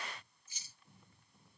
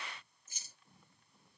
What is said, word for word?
(no speech)